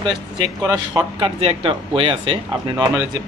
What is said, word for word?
check করার shortcut যে একটা ওয়ে আছে, আপনি নর্মালি যে